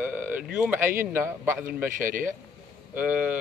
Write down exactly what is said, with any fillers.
اليوم عيننا بعض المشاريع